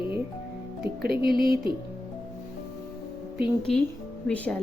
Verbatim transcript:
तिकडे गेली ती पिंकी विशाल